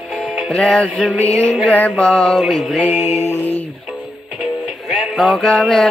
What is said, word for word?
That's me and Grandpa, we play. Talk about